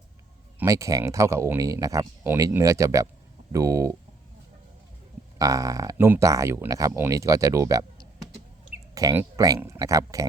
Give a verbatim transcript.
ไม่แข็งเท่ากับองค์นี้นะครับองค์นี้เนื้อจะแบบดูนุ่มตาอยู่นะครับองค์นี้ก็จะดูแบบแข็งแกร่งนะครับแข็ง